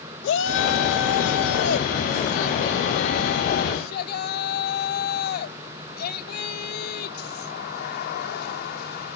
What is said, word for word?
Woo! Sugar! Eight weeks!